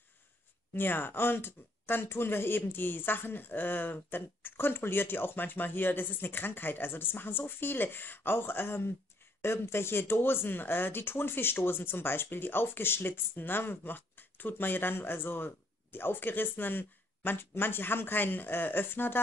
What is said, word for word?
Ja, und dann tun wir eben die Sachen, äh, dann kontrolliert die auch manchmal hier, das ist eine Krankheit, also das machen so viele, auch ähm, irgendwelche Dosen, äh, die Thunfischdosen zum Beispiel, die aufgeschlitzten, ne, macht, tut man ja dann, also die aufgerissenen, manch, manche haben keinen äh, Öffner da.